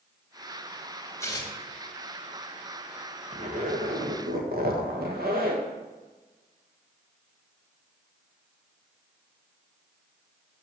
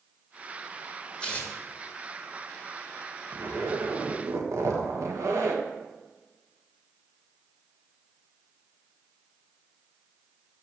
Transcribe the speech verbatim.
(no speech)